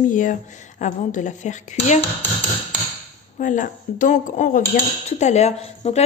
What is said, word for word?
demi-heure avant de la faire cuire. Voilà, donc on revient tout à l'heure. Donc là,